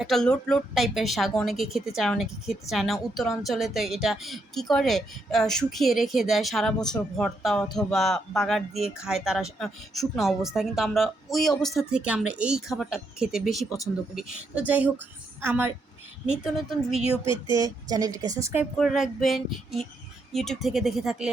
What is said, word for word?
একটা note note টাইপের শাক, অনেকে খেতে চায় অনেকে খেতে চায় না। উত্তরাঞ্চলে তো এটা কি করে শুকিয়ে রেখে দেয় সারা বছর ভর্তা অথবা বাগার দিয়ে খায় তারা শুকনো অবস্থায়, কিন্তু আমরা ওই অবস্থা থেকে আমরা এই খাবারটা খেতে বেশি পছন্দ করি। তো যাই হোক, আমার নিত্য নতুন ভিডিও পেতে চ্যানেলটিকে সাবস্ক্রাইব করে রাখবেন, ইউটিউব থেকে দেখে থাকলে